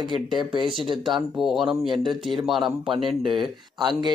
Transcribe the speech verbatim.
கிட்டே பேசிட்டுத்தான் போகணும் என்று தீர்மானம் பண்ணிண்டு அங்கே